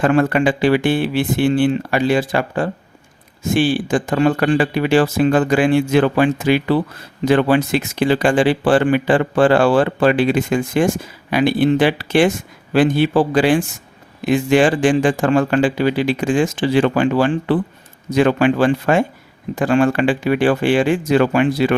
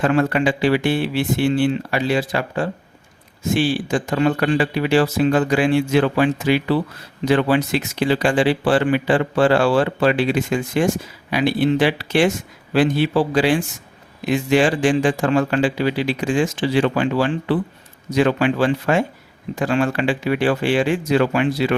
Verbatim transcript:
thermal conductivity we seen in earlier chapter. See, the thermal conductivity of single grain is zero point three to zero point six kilocalorie per meter per hour per degree Celsius, and in that case when heap of grains is there, then the thermal conductivity decreases to zero point one to zero point one five. Thermal conductivity of air is zero point zero